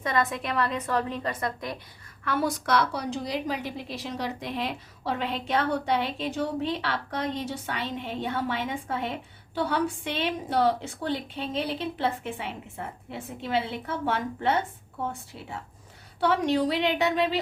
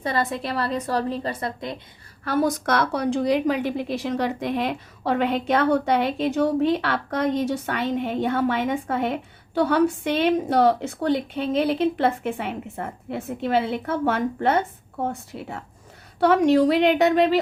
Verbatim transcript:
तरह से कि हम आगे सॉल्व नहीं कर सकते, हम उसका कॉन्जुगेट मल्टीप्लिकेशन करते हैं। और वह क्या होता है कि जो भी आपका ये जो साइन है यहाँ माइनस का है तो हम सेम इसको लिखेंगे लेकिन प्लस के साइन के साथ, जैसे कि मैंने लिखा वन प्लस कॉस थीटा। तो हम न्यूमिनेटर में भी